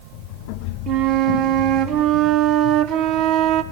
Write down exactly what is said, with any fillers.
(no speech)